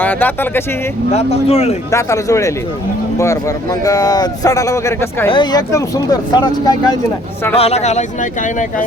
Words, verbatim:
दाताला कशी दाताला जुळली दाताला जुळलेली बर बर मग सडाला वगैरे कसं काय एकदम सुंदर सडाची काय काळजी नाही सडाला घालायचं नाही काय नाही काय